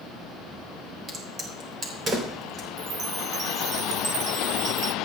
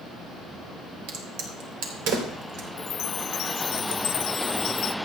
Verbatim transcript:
(no speech)